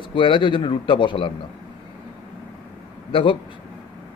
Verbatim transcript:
Square আছে, ওই জন্য রুটটা বসালাম না। দেখো